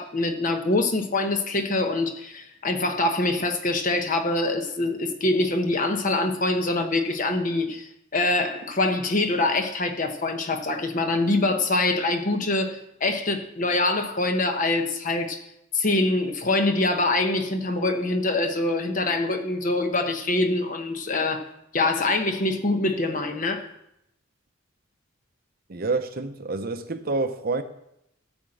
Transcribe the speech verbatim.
mit einer großen Freundesklicke und einfach da für mich festgestellt habe, es, es geht nicht um die Anzahl an Freunden, sondern wirklich an die äh, Qualität oder Echtheit der Freundschaft, sag ich mal. Dann lieber zwei, drei gute, echte, loyale Freunde als halt zehn Freunde, die aber eigentlich hinterm Rücken, hinter, also hinter deinem Rücken so über dich reden und äh, ja, es eigentlich nicht gut mit dir meinen, ne? Ja, das stimmt. Also es gibt auch Freunde,